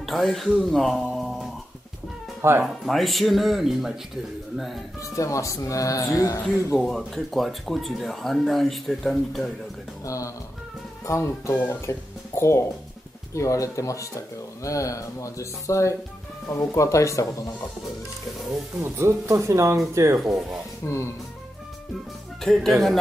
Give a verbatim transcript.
台風が、はい、毎週のように今来てるよね。来てますね。じゅうきゅうごうは結構あちこちで氾濫してたみたいだけど、うん、関東は結構言われてましたけどね。まあ実際、まあ、僕は大したことなかったですけど、僕もずっと避難警報が、うん、携帯が